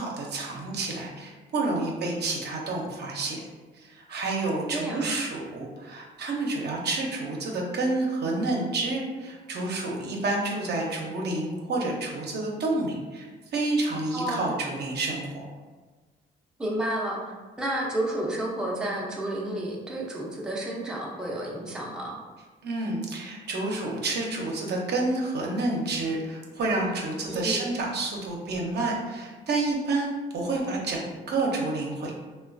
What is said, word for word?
好的藏起来，不容易被其他动物发现。还有竹这样啊，鼠，它们主要吃竹子的根和嫩枝。竹鼠一般住在竹林或者竹子的洞里，非常依靠竹哦，林生活。明白了。那竹鼠生活在竹林里，对竹子的生长会有影响吗？嗯，竹鼠吃竹子的根和嫩枝，会让竹子的生嗯，长速度变慢，但一般不会把整个竹林毁